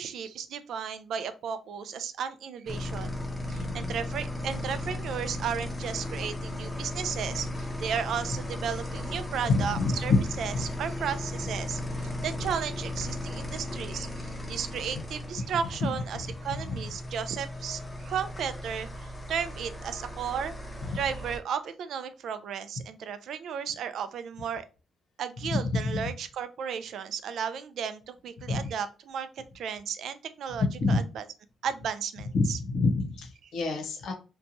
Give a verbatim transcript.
entrepreneurship is defined by a focus as an innovation. Entrepre- entrepreneurs aren't just creating new businesses, they are also developing new products, services, or processes that challenge existing industries. This creative destruction, as economist Joseph Schumpeter termed it, as a core driver of economic progress. Entrepreneurs are often more agile than large corporations, allowing them to quickly adapt to market trends and technological advance- advancements. Yes.